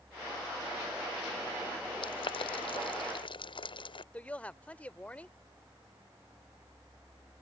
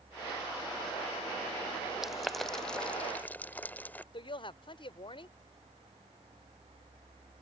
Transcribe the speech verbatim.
So you'll have plenty of warning?